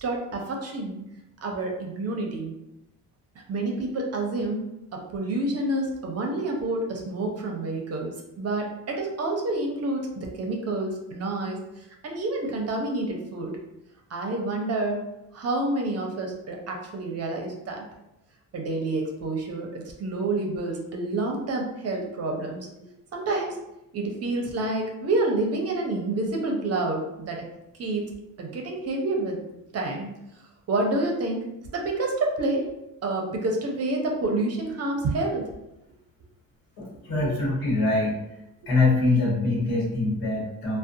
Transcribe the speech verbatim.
start affecting our immunity. Many people assume a pollution is only about a smoke from vehicles, but it is also includes the chemicals, noise, and even contaminated food. I wonder how many of us actually realize that a daily exposure it slowly builds long-term health problems. Sometimes it feels like we are living in an invisible cloud that keeps getting heavier with time. What do you think is the biggest play, uh, biggest way the pollution harms health? You're absolutely right. And I feel the biggest impact comes